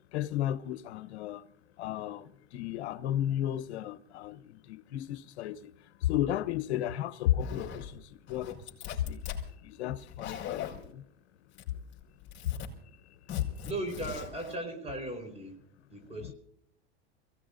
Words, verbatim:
personal growth and uh, uh, the anomalous uh, uh, in the inclusive society. So that being said, I have some couple of questions. If you have anything to say, is that fine by you? No, you can actually carry on with the, the question.